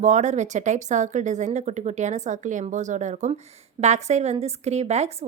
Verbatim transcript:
Border வச்ச type circle டிசைனில் குட்டி குட்டியான சர்க்கிள் எம்போஸோடு இருக்கும். பேக் சைடு வந்து ஸ்க்ரீ பேக்ஸ்